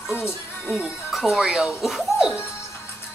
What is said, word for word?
Ooh, ooh, choreo. Ooh.